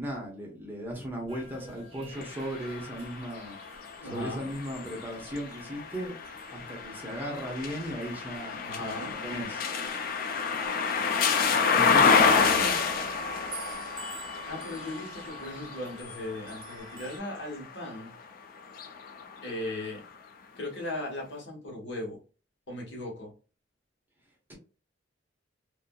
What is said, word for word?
nada, le, le das unas vueltas al pollo sobre esa misma, sobre esa misma preparación que hiciste hasta que se agarra bien y ahí ya lo tenés. Ah, pero yo he visto que, por ejemplo, antes de, antes de tirarla al pan, eh, creo que la, la pasan por huevo, o me equivoco.